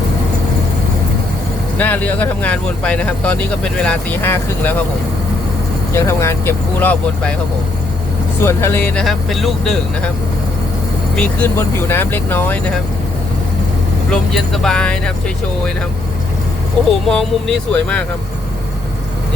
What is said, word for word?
หน้าเรือก็ทำงานวนไปนะครับตอนนี้ก็เป็นเวลาตีห้าครึ่งแล้วครับผมยังทำงานเก็บกู้รอบวนไปครับผมส่วนทะเลนะครับเป็นลูกดึกนะครับมีคลื่นบนผิวน้ำเล็กน้อยนะครับลมเย็นสบายนะครับโชยๆนะครับโอ้โหมองมุมนี้สวยมากครับ